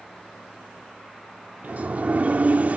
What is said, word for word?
(no speech)